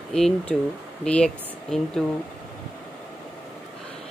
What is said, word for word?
into dx into